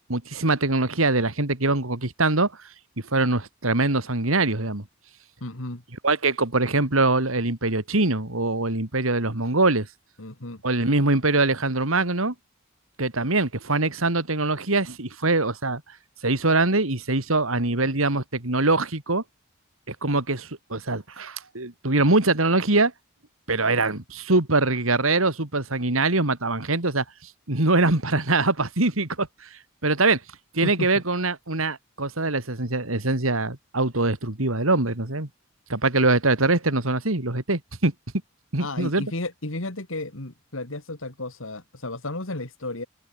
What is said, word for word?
muchísima tecnología de la gente que iban conquistando y fueron unos tremendos sanguinarios, digamos. Ujú, Igual que, co- por ejemplo, el Imperio Chino o el Imperio de los Mongoles ujú. o el mismo Imperio de Alejandro Magno, que también, que fue anexando tecnologías y fue, o sea, se hizo grande y se hizo a nivel, digamos, tecnológico. Es como que, su- o sea, eh, tuvieron mucha tecnología, pero eran súper guerreros, súper sanguinarios, mataban gente, o sea, no eran para nada pacíficos. Pero también, tiene que ver con una, una cosa de la esencia, esencia autodestructiva del hombre, no sé. Capaz que los extraterrestres no son así, los E T. Ah, ¿No es y, y cierto? fíjate, y fíjate que mm, planteaste otra cosa, o sea, basándonos en la historia.